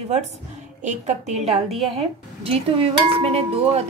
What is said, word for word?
Viewers एक cup तेल डाल दिया है जी। तो व्यूअर्स मैंने दो